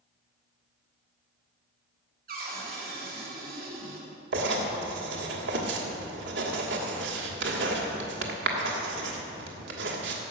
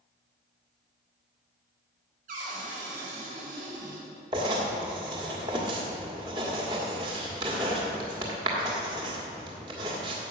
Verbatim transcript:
(no speech)